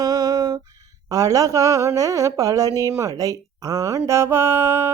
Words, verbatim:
அழகான பழனி மலை ஆண்டவா.